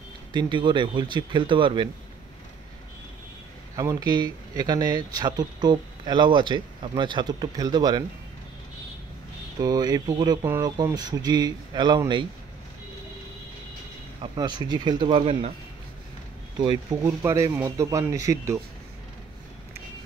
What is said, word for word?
তিনটি করে wheel chip ফেলতে পারবেন। এমনকি এখানে ছাতুর টোপ অ্যালাউ আছে, আপনারা ছাতুর টোপ ফেলতে পারেন। তো এই পুকুরে কোনো রকম সুজি অ্যালাউ নেই, আপনারা সুজি ফেলতে পারবেন না। তো এই পুকুর পাড়ে মদ্যপান নিষিদ্ধ।